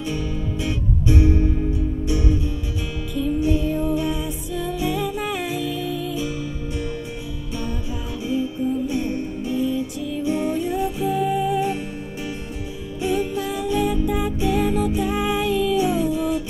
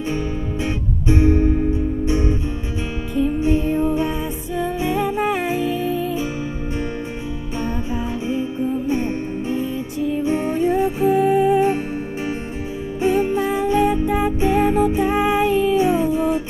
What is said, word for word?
太陽と